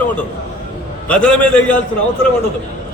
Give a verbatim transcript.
ఉండదు, ప్రజల మీద వేయాల్సిన అవసరం ఉండదు.